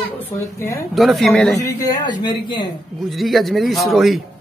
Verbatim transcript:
सोएब के हैं, दोनों फीमेल हैं। गुजरी के हैं, अजमेरी के हैं। गुजरी के, अजमेरी, सिरोही।